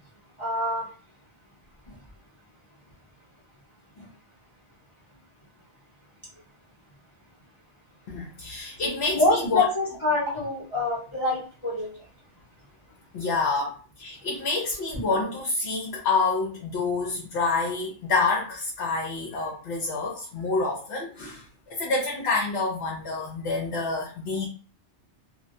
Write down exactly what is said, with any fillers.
Uh, It makes me Most want. places are too uh, light polluted. Yeah, it makes me want to seek out those dry, dark sky uh, preserves more often. It's a different kind of wonder than the deep